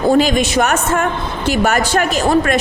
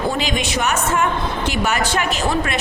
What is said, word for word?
उन्हें विश्वास था कि बादशाह के उन